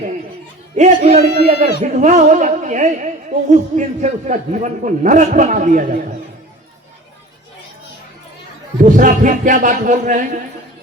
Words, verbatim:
एक लड़की अगर विधवा हो जाती है तो उस दिन से उसका जीवन को नरक बना दिया जाता है। दूसरा फिर क्या बात बोल रहे हैं?